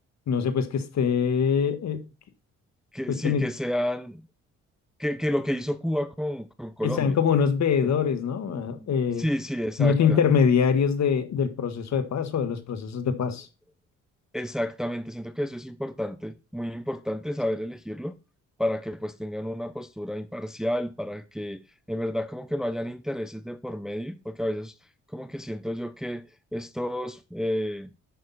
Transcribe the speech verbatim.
No sé, pues que esté, eh, que- Que pues que sí, que ne- sean, que, que lo que hizo Cuba con, con que sean Colombia. como unos veedores, ¿no? Ah, eh, Sí, sí, unos exacta. intermediarios de, del proceso de paz o de los procesos de paz. Exactamente, siento que eso es importante, muy importante saber elegirlo para que pues tengan una postura imparcial, para que en verdad como que no hayan intereses de por medio, porque a veces como que siento yo que estos, eh,